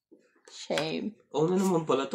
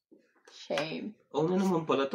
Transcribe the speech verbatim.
Shame. Oo na naman pala to.